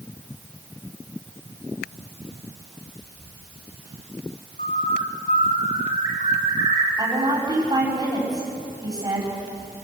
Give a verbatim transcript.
I will not be five minutes, he said.